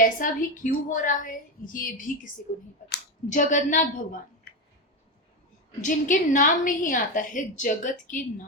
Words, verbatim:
ऐसा भी क्यों हो रहा है ये भी किसी को नहीं पता। जगन्नाथ भगवान, जिनके नाम में ही आता है जगत के नाम,